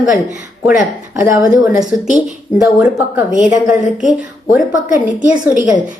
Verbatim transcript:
கூட, அதாவது உன்னை சுத்தி இந்த ஒரு பக்கம் வேதங்கள் இருக்கு, ஒரு பக்கம் நித்திய சூரிகள்